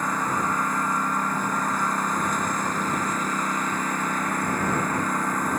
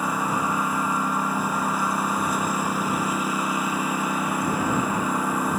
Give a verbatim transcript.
(no speech)